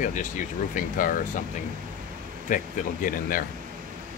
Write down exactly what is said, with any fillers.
I'll just use roofing tar or something thick that'll get in there.